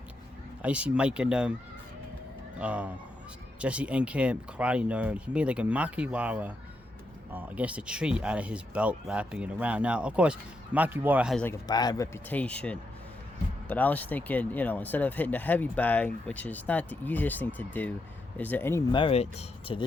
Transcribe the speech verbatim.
I see Mike and them, uh, Jesse Enkamp, Karate Nerd. He made like a Makiwara uh, against a tree out of his belt, wrapping it around. Now, of course, Makiwara has like a bad reputation. But I was thinking, you know, instead of hitting the heavy bag, which is not the easiest thing to do, is there any merit to this?